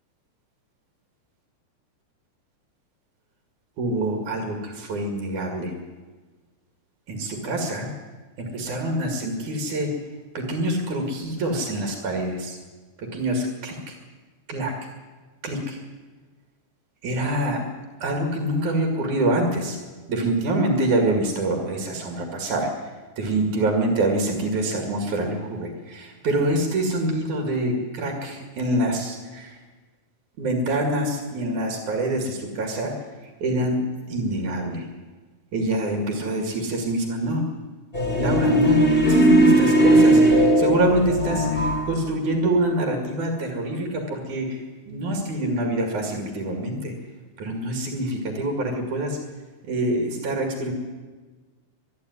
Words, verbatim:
Hubo algo que fue innegable. En su casa empezaron a sentirse pequeños crujidos en las paredes, pequeños clic, clac, clic. Era algo que nunca había ocurrido antes. Definitivamente ya había visto esa sombra pasar, definitivamente había sentido esa atmósfera lúgubre, pero este sonido de crack en las ventanas y en las paredes de su casa era innegable. Ella empezó a decirse a sí misma: no, Laura, no digas estas cosas, seguramente estás construyendo una narrativa terrorífica porque no has tenido una vida fácil últimamente, pero no es significativo para que puedas eh, estar exper